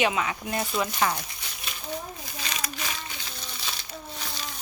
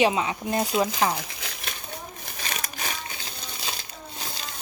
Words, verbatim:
เกี่ยวหมากับแนวสวนถ่าย